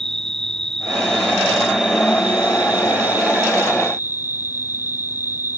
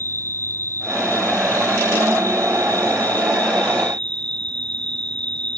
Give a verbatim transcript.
(no speech)